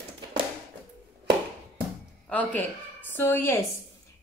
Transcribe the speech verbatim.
Okay, so yes,